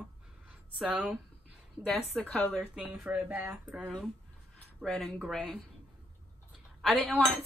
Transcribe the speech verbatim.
So that's the color theme for the bathroom, red and gray. I didn't want it